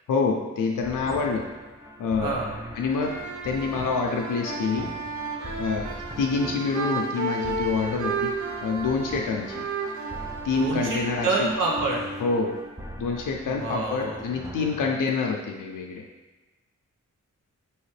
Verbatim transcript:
हो, ते त्यांना आवडलं. अ, हां. आणि मग त्यांनी मला ऑर्डर प्लेस केली. अ, तिघींची मिळून होती माझी ती ऑर्डर होती अ, दोनशे टनची. तीन दोनशे कंटेनर असे टन पापड. हो, दोनशे टन पापड वॉव! आणि तीन कंटेनर होते वेगवेगळे.